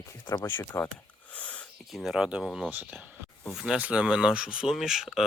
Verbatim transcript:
яких треба чекати, які не радимо вносити. Внесли ми нашу суміш.